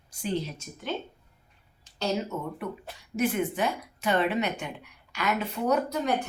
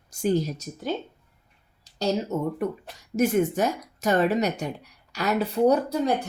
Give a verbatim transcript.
C H three N O two. This is the third method. And fourth method.